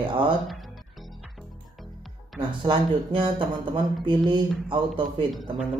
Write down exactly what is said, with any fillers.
layout. Nah, selanjutnya teman-teman pilih auto fit. Teman-teman